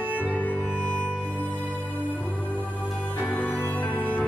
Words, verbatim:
(no speech)